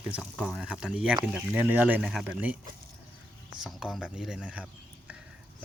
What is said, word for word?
เป็นสองกองนะครับตอนนี้แยกเป็นแบบเนื้อๆเลยนะครับแบบนี้สองกองแบบนี้เลยนะครับ